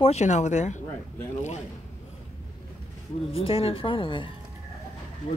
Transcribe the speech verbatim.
Fortune over there. Right, Vanna White. Stand in front of it.